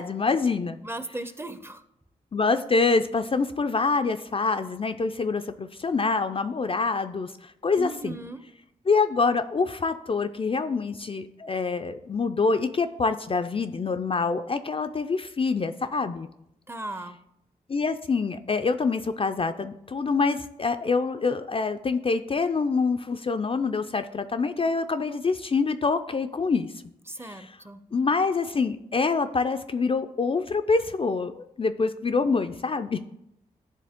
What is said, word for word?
Imagina. Bastante tempo. Bastante, passamos por várias fases, né, então insegurança profissional, namorados, coisa assim. Uhum. E agora o fator que realmente, eh, mudou e que é parte da vida e normal, é que ela teve filha, sabe. Tá. E assim, eh, eu também sou casada, tudo, mas, eh, eu eu, eh, tentei ter, não não funcionou, não deu certo o tratamento, e aí eu acabei desistindo e tô ok com isso. Certo. Mas assim, ela parece que virou outra pessoa, depois que virou mãe, sabe?